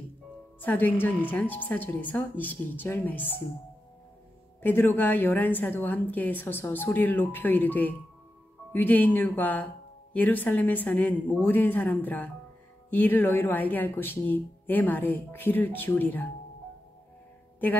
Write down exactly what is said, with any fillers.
사도행전 이 장 십사 절에서 이십일 절 말씀. 베드로가 열한 사도와 함께 서서 소리를 높여 이르되 유대인들과 예루살렘에 사는 모든 사람들아, 이 일을 너희로 알게 할 것이니 내 말에 귀를 기울이라. 때가